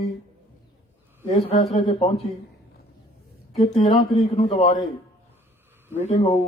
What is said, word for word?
ਇਸ ਫੈਸਲੇ ਤੇ ਪਹੁੰਚੀ ਕਿ ਤੇਰਾਂ ਤਰੀਕ ਨੂੰ ਦੁਬਾਰੇ ਮੀਟਿੰਗ ਹੋਊ।